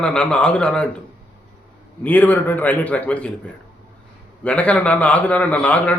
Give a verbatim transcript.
నాన్న ఆగు నాన్న అంటూ నియర్ అయినటువంటి రైల్వే ట్రాక్ మీదకి వెళ్ళిపోయాడు. వెనకాల నాన్న ఆగు నాన్న నన్ను ఆగు నాన్న